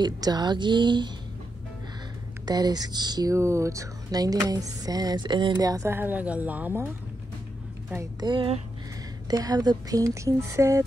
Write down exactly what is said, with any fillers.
Doggy. That is cute. ninety-nine cents. And then they also have like a llama right there. They have the painting set.